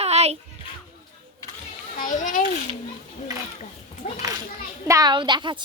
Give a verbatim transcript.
দাঁড়াও দেখাচ্ছি।